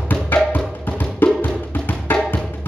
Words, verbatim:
(no speech)